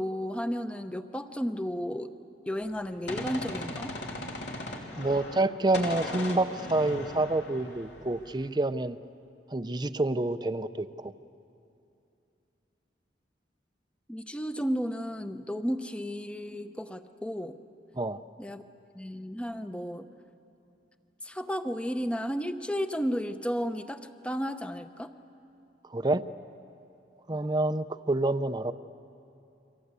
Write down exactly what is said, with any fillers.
하면은 몇 박 정도 여행하는 게 일반적인가? 뭐 짧게 하면 삼 박 사 일, 사 박 오 일도 있고 길게 하면 한 이 주 정도 되는 것도 있고. 이 주 정도는 너무 길 것 같고, 어, 내가 볼 때는 한 뭐 사 박 오 일이나 한 일주일 정도 일정이 딱 적당하지 않을까? 그래? 그러면 그걸로 한번 알아볼게.